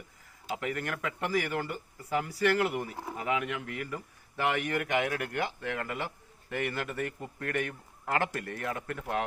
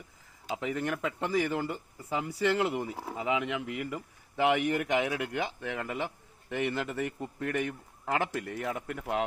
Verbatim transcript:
അപ്പോൾ ഇതിങ്ങനെ പെട്ടെന്ന് ചെയ്തുകൊണ്ട് സംശയങ്ങൾ തോന്നി. അതാണ് ഞാൻ വീണ്ടും ഇതാ ഈ ഒരു കയറെടുക്കുക. ദേ കണ്ടല്ലോ, ദേ എന്നിട്ട് ഈ കുപ്പിയുടെ ഈ അടപ്പില്ലേ, ഈ അടപ്പിൻ്റെ ഭാഗം